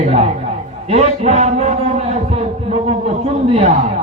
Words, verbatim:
एक बार लोगों ने ऐसे लोगों को चुन लिया।